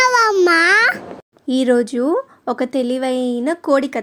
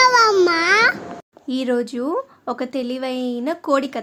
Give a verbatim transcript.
ఈరోజు ఒక తెలివైన కోడి కథ.